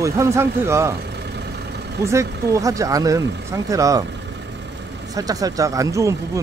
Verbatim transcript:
현 상태가 도색도 하지 않은 상태라 살짝살짝 안 좋은 부분